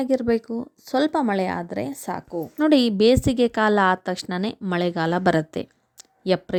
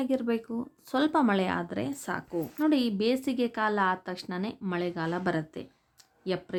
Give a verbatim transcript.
ಆಗಿರಬೇಕು, ಸ್ವಲ್ಪ ಮಳೆ ಆದರೆ ಸಾಕು. ನೋಡಿ, ಬೇಸಿಗೆ ಕಾಲ ಆದ ತಕ್ಷಣವೇ ಮಳೆಗಾಲ ಬರುತ್ತೆ. ಏಪ್ರಿಲ್